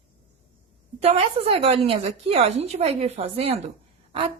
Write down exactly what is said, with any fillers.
Então, essas argolinhas aqui, ó, a gente vai vir fazendo até